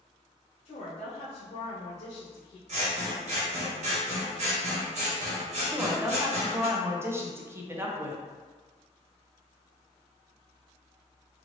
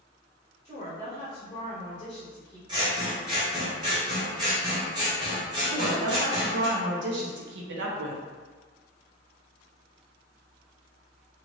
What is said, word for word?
Sure, they'll have to borrow more dishes to keep it up with. Sure, they'll have to borrow more dishes to keep it up with.